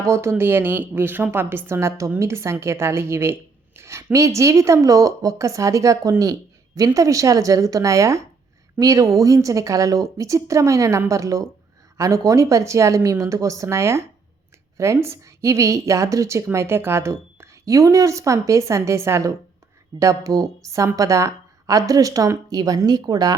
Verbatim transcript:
రాబోతుంది అని విశ్వం పంపిస్తున్న తొమ్మిది సంకేతాలు ఇవే. మీ జీవితంలో ఒక్కసారిగా కొన్ని వింత విషయాలు జరుగుతున్నాయా? మీరు ఊహించని కలలు, విచిత్రమైన నంబర్లు, అనుకోని పరిచయాలు మీ ముందుకు వస్తున్నాయా? ఫ్రెండ్స్, ఇవి యాదృచ్ఛికమైతే కాదు, యూనివర్స్ పంపే సందేశాలు. డబ్బు, సంపద, అదృష్టం ఇవన్నీ కూడా